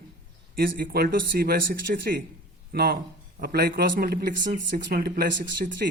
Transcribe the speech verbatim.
is equal to C by sixty-three. Now apply cross multiplication. Six multiply sixty-three.